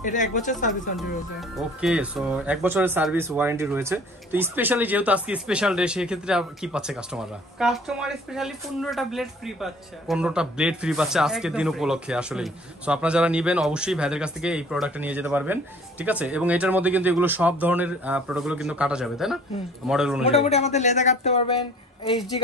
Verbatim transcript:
এটা এক বছর সার্ভিস ওয়ারেন্টি রয়েছে। ওকে, সো এক বছরের সার্ভিস ওয়ারেন্টি রয়েছে। তো স্পেশালি যেহেতু আজকে স্পেশাল ডে, সেই ক্ষেত্রে কি পাচ্ছে কাস্টমাররা? কাস্টমার স্পেশালি পনেরোটা ব্লেড ফ্রি পাচ্ছে। পনেরোটা ব্লেড ফ্রি পাচ্ছে আজকের দিন উপলক্ষে। আসলেই সো আপনারা যারা নেবেন অবশ্যই ভাইদের কাছ থেকে এই প্রোডাক্টটা নিয়ে যেতে পারবেন, ঠিক আছে? এবং এটার মধ্যে কিন্তু এগুলো সব ধরনের প্রোডাক্টগুলো কিন্তু কাটা যাবে, তাই না? মডেল অনুযায়ী মোটামুটি আমাদের লেদা কাটতে পারবেন, এইচডি